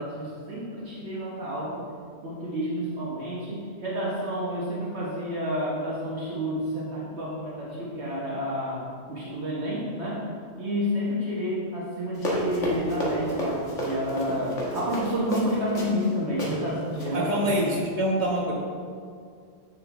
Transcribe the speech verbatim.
você sempre tirei nota alta, português principalmente. Redação, eu sempre fazia redação estilo dissertativo argumentativo, que era a, o estilo do Enem, né? E sempre tirei acima de da média, que era... Ah, o professor não ligava em mim também. Mas calma aí, deixa eu te perguntar uma coisa.